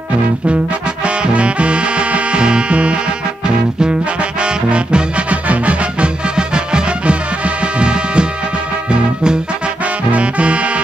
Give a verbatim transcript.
(no speech)